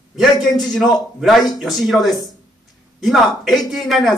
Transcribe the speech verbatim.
宮城県知事の村井嘉浩です。今、エイティナイナー